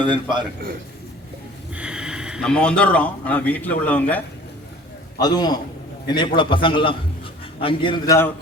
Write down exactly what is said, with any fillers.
பாருங்க. நம்ம வந்துடுறோம், ஆனால் வீட்டில் உள்ளவங்க, அதுவும் என்னைய போல பசங்கள்லாம் அங்கிருந்து